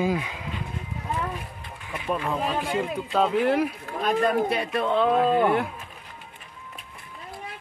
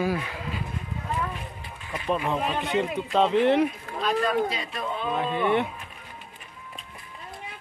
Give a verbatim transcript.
Kapan hau kakisir tuk tabin. Adam ceto.